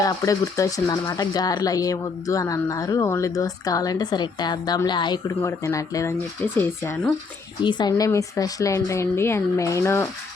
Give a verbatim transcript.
అప్పుడే గుర్తొచ్చింది అనమాట. గారెలు అయ్యే వద్దు అని అన్నారు, ఓన్లీ దోశ కావాలంటే సరే వేద్దాంలే, ఆయకుడిని కూడా తినట్లేదని చెప్పేసి వేసాను. ఈ సండే మీ స్పెషల్ ఏంటండి? And main